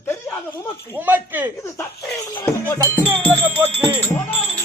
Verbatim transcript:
தெரியாத உமக்கு உமக்கு இது சத்தியம் இல்ல போட்டு சத்தியம் இல்ல போட்டு